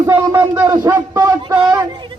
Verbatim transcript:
মুসলমানদের স্বার্থ রক্ষায়